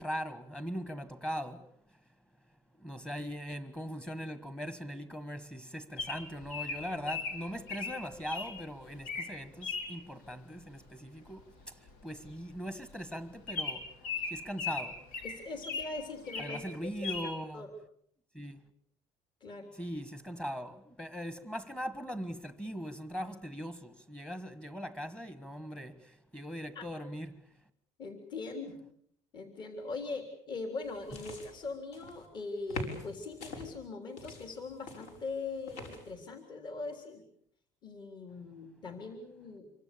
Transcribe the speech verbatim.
raro. A mí nunca me ha tocado. No sé ahí en cómo funciona en el comercio, en el e-commerce, si es estresante o no. Yo la verdad no me estreso demasiado, pero en estos eventos importantes en específico, pues sí, no es estresante, pero sí es cansado. Es, eso te iba a decir. Que me Además el ruido, sí. Claro. Sí, sí es cansado. Es más que nada por lo administrativo, son trabajos tediosos. Llegas, llego a la casa y no, hombre, llego directo a dormir. Entiendo, entiendo. Oye, eh, bueno, en el caso mío, eh, pues sí tiene sus momentos que son bastante estresantes, debo decir. Y también